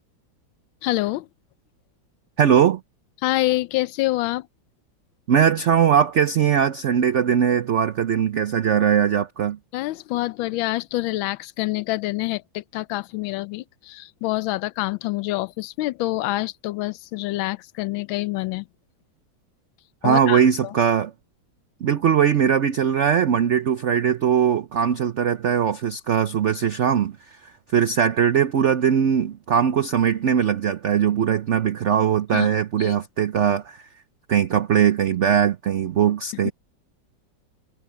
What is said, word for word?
Hello. Hello. हाय, कैसे हो आप? मैं अच्छा हूँ। आप कैसी हैं? आज संडे का दिन है, इतवार का दिन कैसा जा रहा है आज आपका? बस बहुत बढ़िया। आज तो रिलैक्स करने का दिन है। हेक्टिक था काफी मेरा वीक। बहुत ज्यादा काम था मुझे ऑफिस में, तो आज तो बस रिलैक्स करने का ही मन है। और हाँ, वही आपको? सबका। बिल्कुल वही मेरा भी चल रहा है। मंडे टू फ्राइडे तो काम चलता रहता है ऑफिस का, सुबह से शाम। फिर सैटरडे पूरा दिन काम को समेटने में लग जाता है, जो पूरा इतना बिखराव होता हाँ, है पूरे ये हफ्ते का। कहीं कपड़े, कहीं बैग, कहीं बुक्स, कहीं